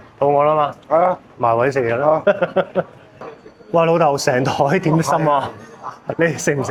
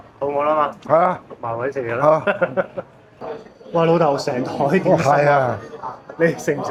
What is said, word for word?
到我啦嘛，啊，埋位食嘢啦。哇，老豆成枱點心啊！你食唔食？